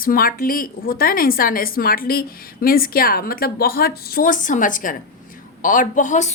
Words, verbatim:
smartly होता है ना इंसान, स्मार्टली मीन्स क्या, मतलब बहुत सोच समझ कर और बहुत